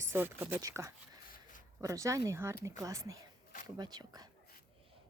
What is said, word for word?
сорт кабачка. Урожайний, гарний, класний кабачок.